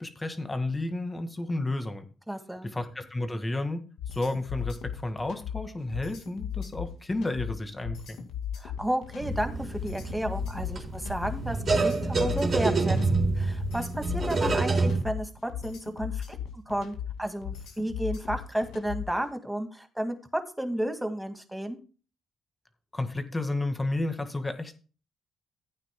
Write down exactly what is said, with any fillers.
besprechen Anliegen und suchen Lösungen. Die Klasse. Fachkräfte moderieren, sorgen für einen respektvollen Austausch und helfen, dass auch Kinder ihre Sicht einbringen. Okay, danke für die Erklärung. Also ich muss sagen, das klingt aber sehr wertschätzend. Was passiert denn dann eigentlich, wenn es trotzdem zu Konflikten kommt? Also wie gehen Fachkräfte denn damit um, damit trotzdem Lösungen entstehen? Konflikte sind im Familienrat sogar echt